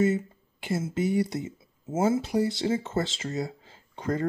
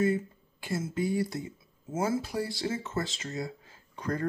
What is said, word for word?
can be the one place in Equestria critters